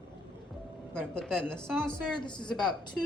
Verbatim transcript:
I'm gonna put that in the saucer. This is about two